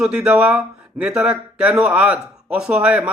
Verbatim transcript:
প্রতিশ্রুতি দেওয়া নেতারা কেন আজ অসহায়